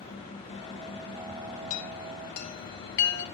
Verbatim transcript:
(no speech)